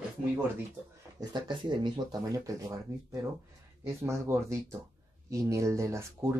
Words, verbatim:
es muy gordito. Está casi del mismo tamaño que el de Barbie, pero es más gordito. Y ni el de las curvas